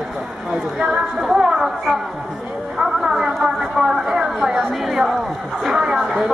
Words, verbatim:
Ja vuorossa Australian kansakoira Elsa ja Silja Rajan